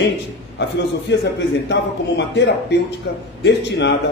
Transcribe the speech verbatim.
A filosofia se apresentava como uma terapêutica destinada